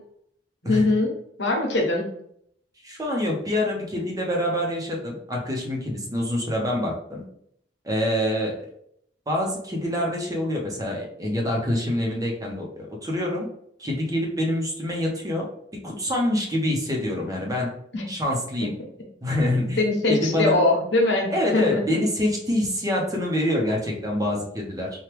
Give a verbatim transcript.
Hı hı. Var mı kedin? Şu an yok. Bir ara bir kediyle beraber yaşadım. Arkadaşımın kedisine uzun süre ben baktım. Ee, Bazı kedilerde şey oluyor mesela, e, ya da arkadaşımın evindeyken de oluyor. Oturuyorum. Kedi gelip benim üstüme yatıyor. Bir kutsanmış gibi hissediyorum yani. Ben şanslıyım. Seni Kedi seçti bana, o, değil mi? evet evet, beni seçtiği hissiyatını veriyor gerçekten bazı kediler.